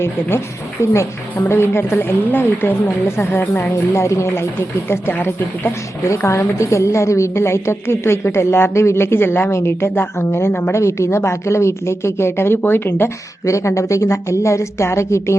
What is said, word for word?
കഴിക്കുന്നത്. പിന്നെ നമ്മുടെ വീടിൻ്റെ അടുത്തുള്ള എല്ലാ വീട്ടുകാരും നല്ല സഹകരണമാണ്. എല്ലാവരും ഇങ്ങനെ ലൈറ്റൊക്കെ ഇട്ട് സ്റ്റാറൊക്കെ ഇട്ടിട്ട് ഇവരെ കാണുമ്പോഴത്തേക്ക് എല്ലാവരും വീടിൻ്റെ ലൈറ്റൊക്കെ ഇട്ട് വയ്ക്കട്ടെ എല്ലാവരുടെയും വീട്ടിലേക്ക് ചെല്ലാൻ വേണ്ടിയിട്ട്. ഇതാ അങ്ങനെ നമ്മുടെ വീട്ടിൽ നിന്ന് ബാക്കിയുള്ള വീട്ടിലേക്കൊക്കെ ആയിട്ട് അവർ പോയിട്ടുണ്ട്. ഇവരെ കണ്ടപ്പോഴത്തേക്കും എല്ലാവരും സ്റ്റാറൊക്കെ ഇട്ട്